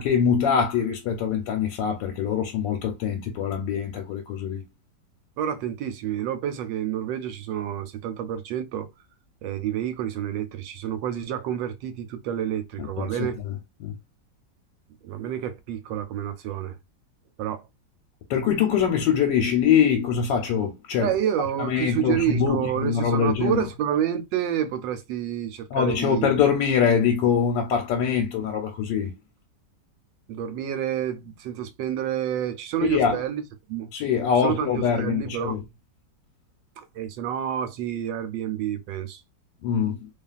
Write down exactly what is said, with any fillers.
che mutati rispetto a vent'anni fa, perché loro sono molto attenti poi all'ambiente, a quelle cose lì. Loro attentissimi, no? Pensa che in Norvegia ci sono il settanta per cento eh, di veicoli sono elettrici, sono quasi già convertiti tutti all'elettrico, va bene? Va bene che è piccola come nazione, però... Per cui tu cosa mi suggerisci? Lì cosa faccio? Cioè, eh, io ti suggerisco, nel senso, la natura sicuramente potresti cercare. No, dicevo di... per dormire, dico un appartamento, una roba così. Dormire senza spendere... Ci sono sì, gli ostelli? Se... Sì, a otto ostelli, però. E se no, sì, Airbnb, penso. Mm.